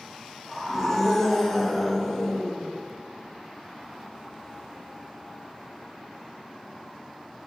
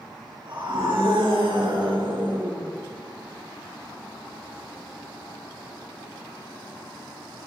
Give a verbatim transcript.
(no speech)